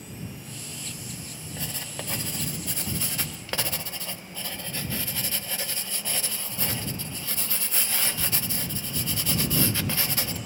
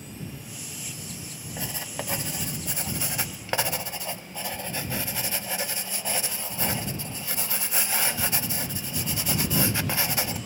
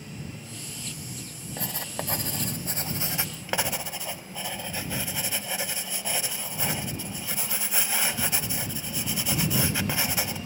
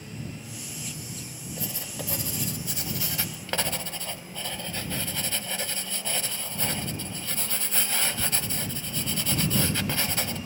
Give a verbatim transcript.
(no speech)